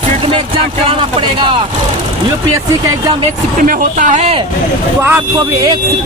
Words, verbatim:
Field में exam कराना पड़ेगा। यूपीएससी का एग्जाम एक शिफ्ट में होता है, तो आपको भी एक